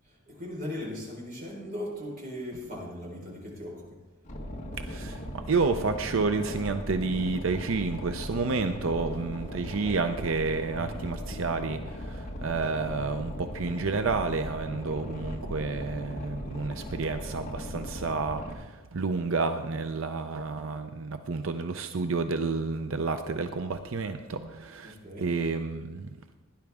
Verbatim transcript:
E quindi Daniele mi stavi dicendo, tu che fai nella vita, di che ti occupi? Io faccio l'insegnante di Tai Chi in questo momento, mm, Tai Chi anche arti marziali eh, un po' più in generale, avendo comunque un'esperienza abbastanza lunga nella- appunto nello studio del- dell'arte del combattimento. Ok. E,